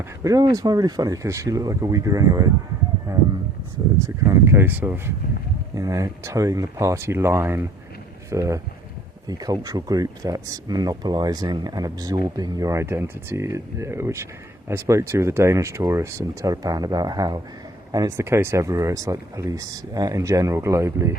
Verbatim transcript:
Which I always find really funny because she looked like a Uyghur anyway. Um, so it's a kind of case of, you know, towing the party line for the cultural group that's monopolising and absorbing your identity, which I spoke to with a Danish tourist in Terpan about how, and it's the case everywhere, it's like the police uh, in general globally,